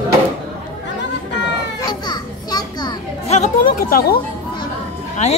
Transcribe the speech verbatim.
사과. 사과. 사과 또 먹겠다고? 아니.